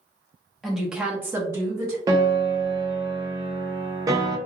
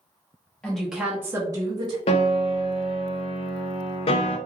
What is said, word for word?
And you can't subdue the... T